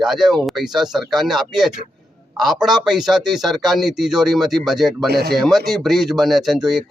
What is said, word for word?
આજે હું પૈસા સરકારને આપીએ છીએ, આપણા પૈસાથી સરકારની તિજોરીમાંથી બજેટ બને છે, એમાંથી બ્રિજ બને છે. જો એક